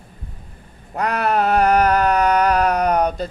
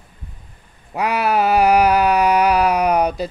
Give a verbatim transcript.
Wow,